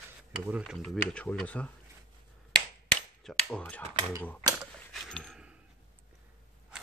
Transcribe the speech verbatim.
요거를 좀 더 위로 쳐 올려서 자, 어, 자, 아이고. 음.